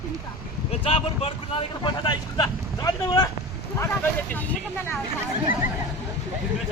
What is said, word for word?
जा बरं बरं कुठला इकडे पठायला जा जा